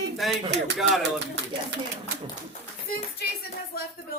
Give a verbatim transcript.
Thank you. God, I love you. Yes, ma'am. Since Jason has left the building.